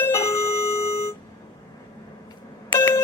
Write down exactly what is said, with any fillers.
(no speech)